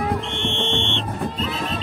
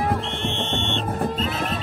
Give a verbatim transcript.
(no speech)